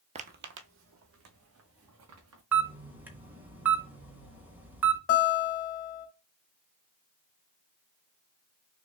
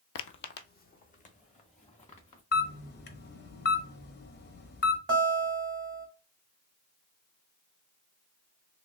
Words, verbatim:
(no speech)